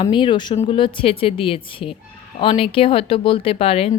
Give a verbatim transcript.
আমি রসুনগুলো ছেঁচে দিয়েছি। অনেকে হয়তো বলতে পারেন